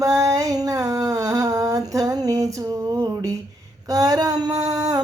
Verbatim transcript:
બાઈના હાથની ચૂડી કરમ